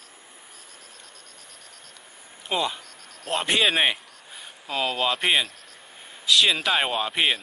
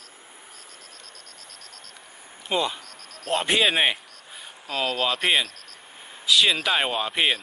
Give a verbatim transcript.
哇，瓦片呢？哦，瓦片，现代瓦片。